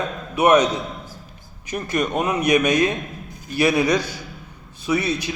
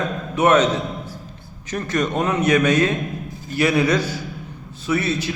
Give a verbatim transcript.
dua edin. Çünkü onun yemeği yenilir, suyu içilir.